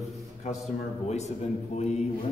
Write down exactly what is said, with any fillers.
customer, voice of employee.